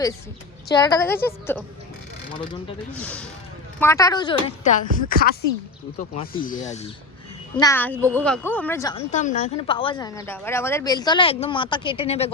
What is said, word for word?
বেশি চেহারাটা দেখেছিস তো? আমার ওজনটা দেখেছিস? পাঁটার ওজন একটা খাসি। তুই তো পাঁটি রে আজ। না আসবো গো কাকু, আমরা জানতাম না এখানে পাওয়া যায় না ডাব। আর আমাদের বেলতলা একদম মাথা কেটে নেবে।